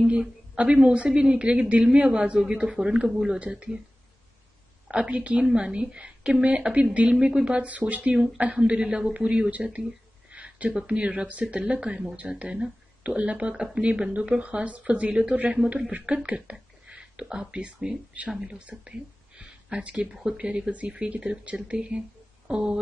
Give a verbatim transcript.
अभी मुंह से भी नहीं निकलेगी, दिल में आवाज होगी तो फौरन कबूल हो जाती है। आप यकीन माने कि मैं अभी दिल में कोई बात सोचती हूँ, अल्हम्दुलिल्लाह वो पूरी हो जाती है। जब अपने रब से तल्लुक कायम हो जाता है ना, तो अल्लाह पाक अपने बंदों पर खास फजीलत और रहमत और बरकत करता है। तो आप भी इसमें शामिल हो सकते हैं। आज के बहुत प्यारे वजीफे की तरफ चलते हैं और